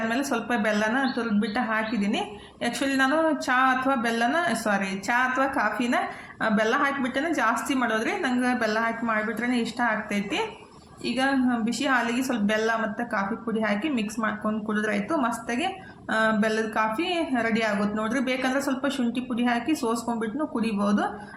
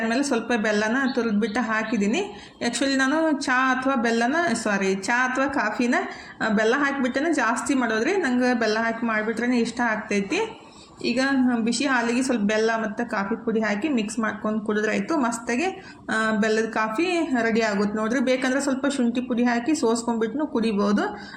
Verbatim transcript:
ಆಮೇಲೆ ಸ್ವಲ್ಪ ಬೆಲ್ಲನ ತುರಿದ್ಬಿಟ್ಟು ಹಾಕಿದ್ದೀನಿ. ಆ್ಯಕ್ಚುಲಿ ನಾನು ಚಹಾ ಅಥವಾ ಬೆಲ್ಲನ ಸಾರಿ ಚಹಾ ಅಥವಾ ಕಾಫಿನ ಬೆಲ್ಲ ಹಾಕಿಬಿಟ್ಟೇ ಜಾಸ್ತಿ ಮಾಡೋದ್ರಿ. ನಂಗೆ ಬೆಲ್ಲ ಹಾಕಿ ಮಾಡಿಬಿಟ್ರೆ ಇಷ್ಟ ಆಗ್ತೈತಿ. ಈಗ ಬಿಸಿ ಹಾಲಿಗೆ ಸ್ವಲ್ಪ ಬೆಲ್ಲ ಮತ್ತು ಕಾಫಿ ಪುಡಿ ಹಾಕಿ ಮಿಕ್ಸ್ ಮಾಡ್ಕೊಂಡು ಕುಡಿದ್ರಾಯ್ತು. ಮಸ್ತಾಗಿ ಬೆಲ್ಲದ ಕಾಫಿ ರೆಡಿ ಆಗುತ್ತೆ ನೋಡಿರಿ. ಬೇಕಂದ್ರೆ ಸ್ವಲ್ಪ ಶುಂಠಿ ಪುಡಿ ಹಾಕಿ ಸೋಸ್ಕೊಂಡ್ಬಿಟ್ಟು ಕುಡಿಬೋದು.